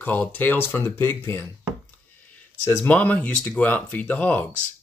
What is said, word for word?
called Tales from the Pig Pen. It says, Mama used to go out and feed the hogs.